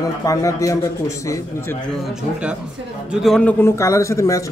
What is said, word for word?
partner দিয়ে আমরা করছি নিচের ঝোলটা, যদি অন্য কোনো কালারের সাথে ম্যাচ